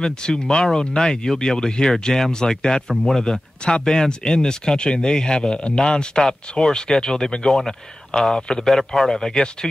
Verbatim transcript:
Tomorrow night, you'll be able to hear jams like that from one of the top bands in this country, and they have a, a non-stop tour schedule. They've been going uh, for the better part of, I guess, two